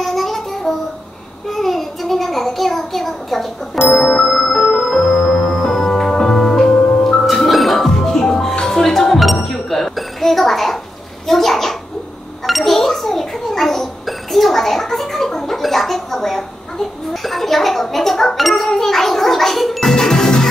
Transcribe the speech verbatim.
나리가 뜨고 잠든 감각을 깨워 깨워 오케이 오케이 고. 잠깐만 이거 소리 조금만 더 키울까요? 그거 맞아요? 여기 아니야? 응? 아 그게 소리 크게 아니 그쪽 맞아요? 아까 색깔 있거든요? 여기 앞에 거가 뭐예요? 앞에 앞에 옆에 거 왼쪽 거? 왼쪽 색 아니 거기 말고